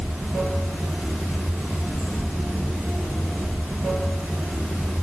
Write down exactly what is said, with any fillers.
(no speech)